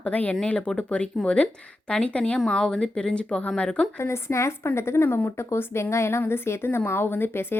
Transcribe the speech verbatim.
அப்போ தான் எண்ணெயில் போட்டு பொரிக்கும் போது தனித்தனியாக மாவு வந்து பிரிஞ்சு போகாமல் இருக்கும். அந்த ஸ்நாக்ஸ் பண்ணுறதுக்கு நம்ம முட்டைக்கோஸ் வெங்காயம்லாம் வந்து சேர்த்து இந்த மாவு வந்து பிசை